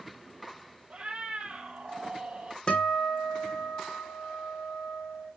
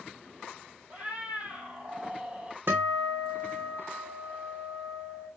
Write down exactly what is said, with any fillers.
(no speech)